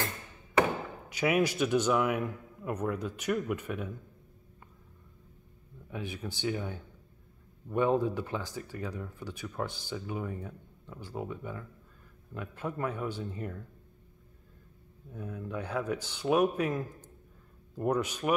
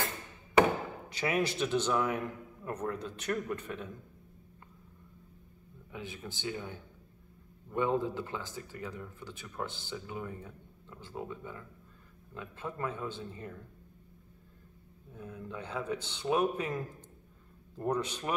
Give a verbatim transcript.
change the design of where the tube would fit in. As you can see, I welded the plastic together for the two parts instead of gluing it. That was a little bit better. And I plug my hose in here, and I have it sloping, the water sloping